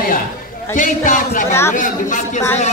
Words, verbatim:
Quem está trabalhando,